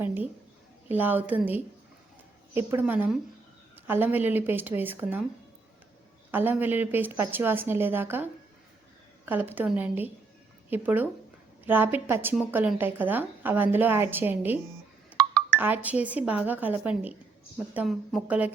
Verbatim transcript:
అండి ఇలా అవుతుంది. ఇప్పుడు మనం అల్లం వెల్లుల్లి పేస్ట్ వేసుకుందాం. అల్లం వెల్లుల్లి పేస్ట్ పచ్చి వాసన వెళ్ళేదాకా కలుపుతూ ఉండండి. ఇప్పుడు ర్యాపిడ్ పచ్చి ముక్కలు ఉంటాయి కదా, అవి అందులో యాడ్ చేయండి. యాడ్ చేసి బాగా కలపండి మొత్తం ముక్కలకి.